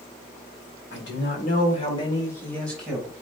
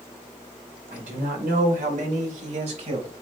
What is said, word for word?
I do not know how many he has killed.